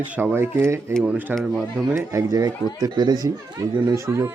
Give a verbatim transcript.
সবাইকে এই অনুষ্ঠানের মাধ্যমে এক জায়গায় করতে পেরেছি, এই জন্য সুযোগ